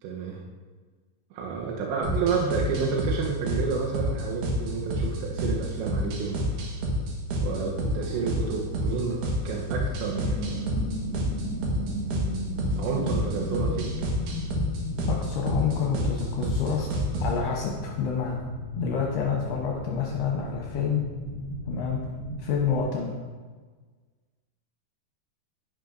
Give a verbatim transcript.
تمام. آه طب قبل ما أبدأ كده، أنت بتكتشف التجربة مثلًا، حاولت إن أنت تشوف تأثير الأفلام عليك إيه، وتأثير الكتب، مين كان أكثر عمقًا تجذبًا فيك؟ أكثر عمقًا تذكرًا على حسب. بمعنى دلوقتي أنا اتفرجت مثلًا على فيلم، تمام، فيلم وطني.